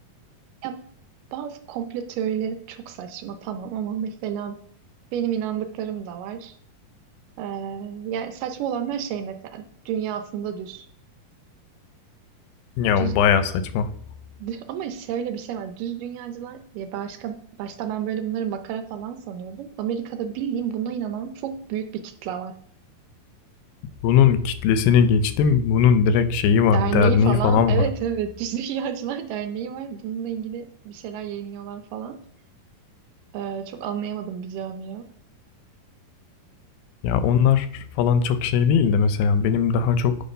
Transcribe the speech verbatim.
Ya, bazı komplo teorileri çok saçma, tamam, ama mesela benim inandıklarım da var. Ee, Yani saçma olanlar şey, mesela dünya aslında düz. Ya o Düz bayağı saçma. ama şöyle bir şey var. Düz dünyacılar ya, başka başta ben böyle bunları makara falan sanıyordum. Amerika'da bildiğim buna inanan çok büyük bir kitle var. Bunun kitlesini geçtim. Bunun direkt şeyi var, Derneği derneği falan, falan var. evet evet, Düz Dünyacılar Derneği var. Bununla ilgili bir şeyler yayınlıyorlar falan. Ee, çok anlayamadım bir camia. Ya onlar falan çok şey değil de mesela benim daha çok